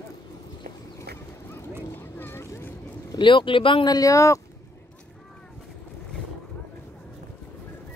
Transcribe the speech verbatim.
Liok, libang na liok.